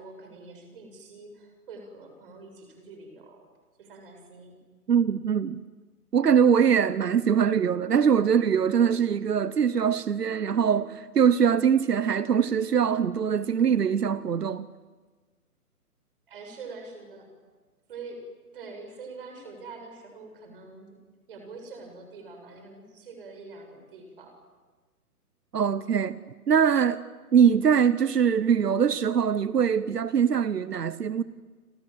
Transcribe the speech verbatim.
我肯定也是定期会和朋友一起出去旅游，去散散心。嗯嗯，我感觉我也蛮喜欢旅游的，但是我觉得旅游真的是一个既需要时间，然后又需要金钱，还同时需要很多的精力的一项活动。哎，是的，是的，所以对，所以一般暑假的时候可能也不会去很多地方吧，可能去个一两个地方。OK，那你在就是旅游的时候，你会比较偏向于哪些目